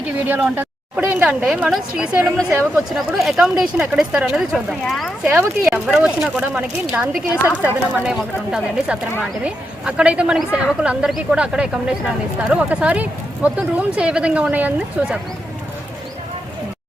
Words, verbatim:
వీడియోలో ఉంటుంది. ఇప్పుడు ఏంటంటే మనం శ్రీశైలంలో సేవకు వచ్చినప్పుడు అకామిడేషన్ ఎక్కడ ఇస్తారు అనేది చూద్దాం. సేవకి ఎవరు వచ్చినా కూడా మనకి నందికేశ్వర సదనం అనే ఒకటి ఉంటుందండి, సత్రం లాంటివి. అక్కడైతే మనకి సేవకులందరికీ కూడా అక్కడ అకామిడేషన్ అనేది ఇస్తారు. ఒకసారి మొత్తం రూమ్స్ ఏ విధంగా ఉన్నాయని చూసేద్దాం.